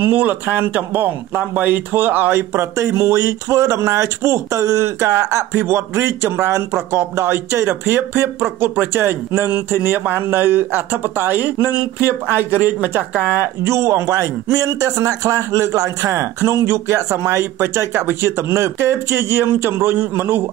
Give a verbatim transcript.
មូលដ្ឋានចម្បងដើម្បីធ្វើឲ្យប្រទេសមួយធ្វើដំណើរឆ្ពោះទៅការអភិវឌ្ឍរីកចម្រើនប្រកបដោយចីរភាពភាពប្រកួតប្រជែងនិងធានាបាននៅអធិបតេយ្យនិងភាពឯករាជ្យម្ចាស់ការយូរអង្វែងមានទស្សនៈខ្លះលើកឡើងថាក្នុងយុគសម័យបច្ចេកវិទ្យាទំនើបគេព្យាយាមជំរុញមនុស្ស